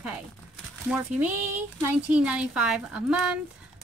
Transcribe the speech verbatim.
Okay, Morphe Me, nineteen ninety-five a month.